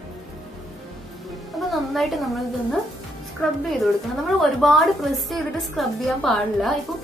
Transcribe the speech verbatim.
അപ്പോൾ നന്നായിട്ട് നമ്മൾ ഇതൊന്ന് സ്ക്രബ് ചെയ്ത് കൊടുക്കണം. നമ്മൾ ഒരുപാട് പ്രസ് ചെയ്തിട്ട് സ്ക്രബ് ചെയ്യാൻ പാടില്ല. ഇപ്പൊ